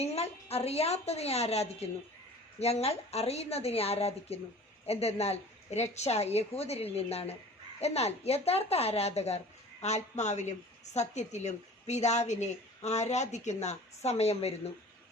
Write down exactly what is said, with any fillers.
നിങ്ങൾ അറിയാത്തതിനെ ആരാധിക്കുന്നു, ഞങ്ങൾ അറിയുന്നതിനെ ആരാധിക്കുന്നു. എന്തെന്നാൽ രക്ഷ യഹൂദരിൽ നിന്നാണ്. എന്നാൽ യഥാർത്ഥ ആരാധകർ ആത്മാവിലും സത്യത്തിലും പിതാവിനെ ആരാധിക്കുന്ന സമയം വരുന്നു.